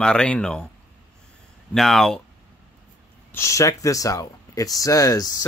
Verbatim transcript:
Moreno. Now, check this out. It says